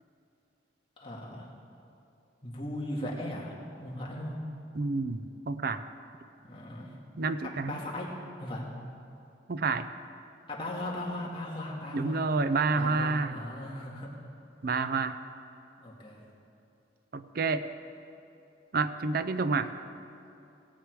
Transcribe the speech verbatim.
Ờ, vui vẻ à? Không phải đúng không? Ừm, không phải. Ừm, Năm chữ cái. ba phải, không phải. Không phải. À, ba hoa, ba hoa, ba hoa, ba Đúng hoa, rồi, ba ba hoa. hoa. À. Ba hoa. Ok. Ok. À, chúng ta tiếp tục à.